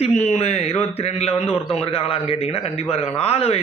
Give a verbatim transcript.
இருபத்தி மூணு இருபத்தி ரெண்டில் வந்து ஒருத்தவங்க இருக்காங்களான்னு கேட்டிங்கன்னா கண்டிப்பாக இருக்காங்க. நாலு வயசு